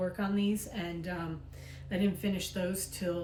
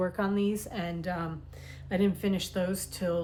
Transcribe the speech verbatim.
work on these, and um, I didn't finish those till